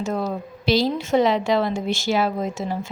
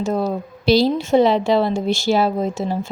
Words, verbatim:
ಒಂದು ಪೇನ್ಫುಲ್ ಆದ ಒಂದು ವಿಷಯ ಆಗೋಯಿತು ನಮ್ಮ